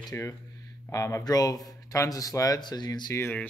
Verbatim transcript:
too. Um, I've drove tons of sleds. As you can see, there's